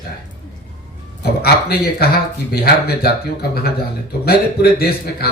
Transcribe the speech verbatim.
अब आपने ये कहा कि बिहार में जातियों का महाजाल है, तो मैंने पूरे देश में काम